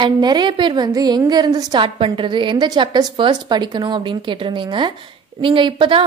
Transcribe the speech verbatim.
And நிறைய பேர் வந்து எங்கேருந்து ஸ்டார்ட் பண்ணுறது, எந்த சாப்டர்ஸ் ஃபர்ஸ்ட் படிக்கணும் அப்படின்னு கேட்டிருந்தீங்க. நீங்கள் இப்போ தான்